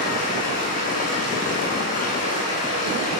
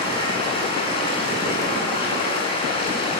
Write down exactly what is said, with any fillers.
(no speech)